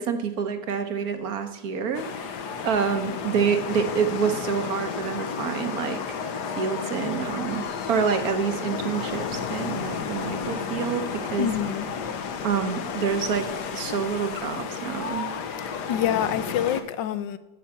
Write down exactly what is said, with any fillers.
some people that graduated last year, um, they, they it was so hard for them to find like fields in um, or like at least internships in the medical field because mm-hmm. um, there's like so little jobs now. Yeah, I feel like um